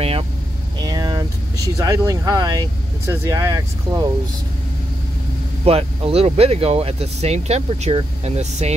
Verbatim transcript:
ramp, and she's idling high and says the I A X closed. But a little bit ago, at the same temperature and the same